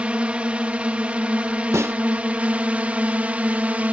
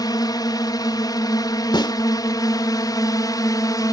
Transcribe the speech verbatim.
(no speech)